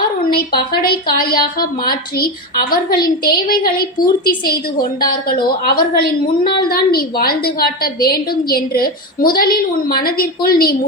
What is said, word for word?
யார் உன்னை பகடை காயாக மாற்றி அவர்களின் தேவைகளை பூர்த்தி செய்து கொண்டார்களோ அவர்களின் முன்னால் தான் நீ வாழ்ந்து காட்ட வேண்டும் என்று முதலில் உன் மனதிற்குள் நீ